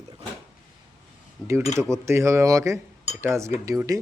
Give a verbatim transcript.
দেখো ডিউটি তো করতেই হবে আমাকে, এটা আজকের ডিউটি।